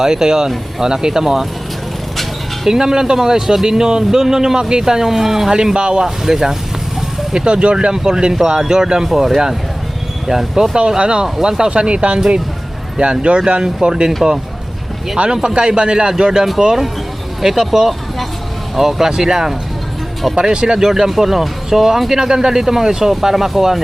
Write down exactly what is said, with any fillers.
Oh, ito yon. Oh, nakita mo ha. Tingnan mo lang to mga guys. So, din yun, doon nyo makita yung halimbawa guys ha. Ito Jordan four din to ha. Jordan four. Yan. Yan. Total, ano, one thousand eight hundred. Yan. Jordan four din to. Anong pagkaiba nila? Jordan four. Ito po. Oh, klase lang. O, pareho sila Jordan four no. So, ang kinaganda dito mga guys. So, para makuha